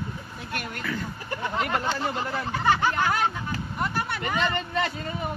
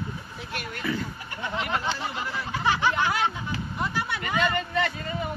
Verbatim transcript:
Kay Kerry. Ay, balatan nyo, balatan. Yan. O, tama na. Wait na, wait na. Sino yung